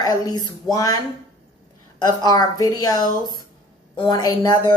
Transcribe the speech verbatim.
at least one of our videos on another